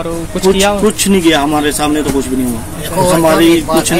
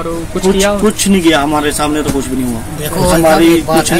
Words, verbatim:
कुछ कुछ, किया कुछ नहीं किया हमारे सामने, तो कुछ भी नहीं हुआ हमारी कुछ